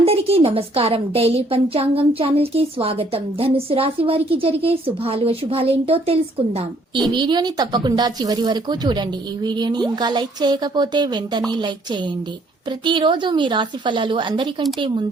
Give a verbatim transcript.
అందరికీ నమస్కారం. డైలీ పంచాంగం ఛానల్ కి స్వాగతం. ధనుసు రాశి వారికి జరిగే శుభాలు అశుభాలేంటో తెలుసుకుందాం. ఈ వీడియోని తప్పకుండా చివరి వరకు చూడండి. ఈ వీడియోని ఇంకా లైక్ చేయకపోతే వెంటనే లైక్ చేయండి. ప్రతిరోజు మీ రాశి ఫలాలు అందరికంటే ముందు